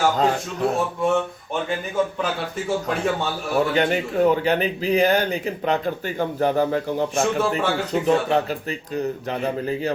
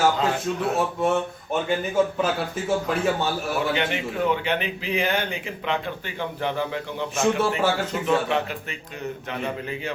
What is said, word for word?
आपके शुद्ध और ऑर्गेनिक और प्राकृतिक और बढ़िया माल ऑर्गेनिक ऑर्गेनिक भी है, लेकिन प्राकृतिक हम ज्यादा, मैं कहूँगा शुद्ध और प्राकृतिक शुद्ध और प्राकृतिक ज्यादा मिलेगी।